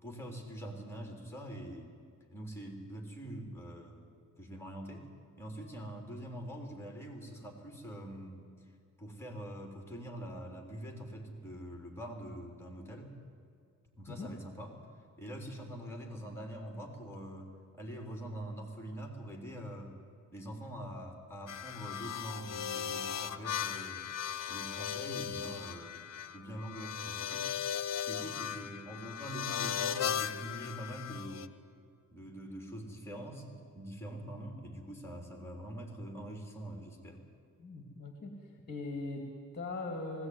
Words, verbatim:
pour faire aussi du jardinage et tout ça. Et, et donc c'est là-dessus euh, que je vais m'orienter. Et ensuite, il y a un deuxième endroit où je vais aller où ce sera plus euh, pour faire, euh, pour tenir la, la buvette en fait, de, le bar d'un hôtel. Donc ça, ça va être sympa. Et là aussi, je suis en train de regarder dans un dernier endroit pour euh, aller rejoindre un orphelinat pour aider euh, les enfants à, à apprendre d'autres langues. Ça peut être euh, le français ou bien, euh, ou bien l'anglais. Ce qui est cool, c'est qu'en faisant plein d'études, on va cumuler pas mal de, de, de, de choses différentes, différentes pardon, et du coup, ça, ça va vraiment être enrichissant, j'espère. Ok. Et tu as. Euh...